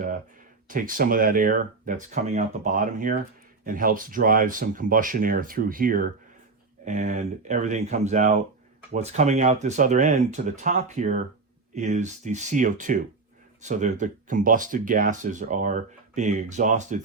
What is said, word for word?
uh, takes some of that air that's coming out the bottom here and helps drive some combustion air through here, and everything comes out. What's coming out this other end to the top here is the C O two. So the, the combusted gases are being exhausted